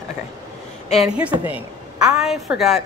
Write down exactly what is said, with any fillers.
Okay. And here's the thing. I forgot